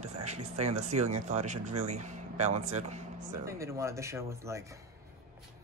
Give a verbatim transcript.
just actually stay on the ceiling and thought it should really balance it. So the thing they wanted to show was like